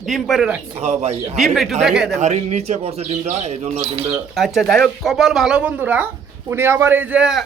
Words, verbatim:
ডিম পারে রাখছে। হ্যাঁ ভাই, ডিমটা একটু দেখায় দেন। হাড়ির নিচে পড়ছে ডিমটা, এইজন্য ডিমটা। আচ্ছা যাই হোক, কপাল ভালো বন্ধুরা, উনি আবার এই যে